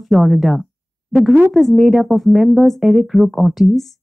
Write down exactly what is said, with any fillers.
Florida. The group is made up of members Eric Rook Ortiz,